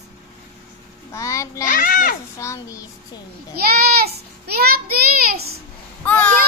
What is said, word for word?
Buy blanks versus zombies too. Yes, we have this. Oh.